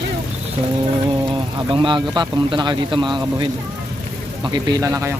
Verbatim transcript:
So habang maaga pa, pumunta na kayo dito mga kabuhid. Makipila na kayo.